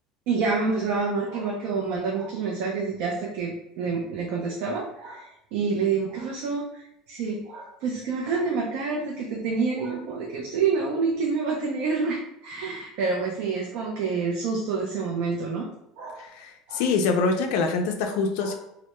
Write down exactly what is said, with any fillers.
Y ya me empezaba marque, y marque, o mandar muchos mensajes, y ya hasta que le le contestaba, y le digo: "¿Qué pasó?". Dice: "Pues es que me acaban de marcar de que te tenían", y yo como de que: "Estoy en la uni, ¿quién me va a tener?". Pero, pues sí, es como que el susto de ese momento, ¿no? Sí, se aprovechan que la gente está justos